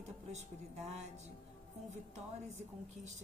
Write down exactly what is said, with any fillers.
muita prosperidade, com vitórias e conquistas